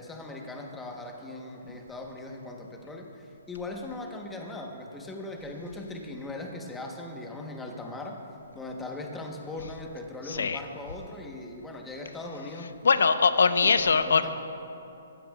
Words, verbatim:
empresas americanas trabajar aquí en, en Estados Unidos en cuanto a petróleo. Igual eso no va a cambiar nada, porque estoy seguro de que hay muchas triquiñuelas que se hacen, digamos, en alta mar, donde tal vez transbordan el petróleo sí. de un barco a otro y, y bueno, llega a Estados Unidos. Bueno, o, o ni eso, o,